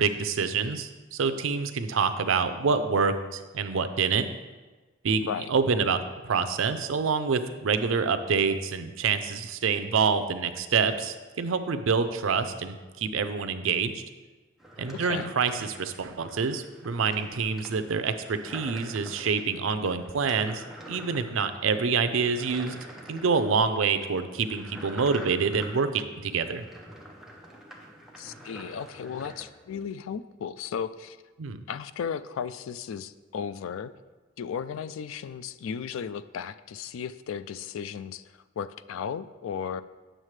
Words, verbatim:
big decisions so teams can talk about what worked and what didn't. Be Right. open about the process, along with regular updates and chances to stay involved in next steps, can help rebuild trust and keep everyone engaged. And during Okay. crisis responses, reminding teams that their expertise is shaping ongoing plans, even if not every idea is used, can go a long way toward keeping people motivated and working together. See. Okay, well, that's really helpful. So, Hmm. after a crisis is over, do organizations usually look back to see if their decisions worked out or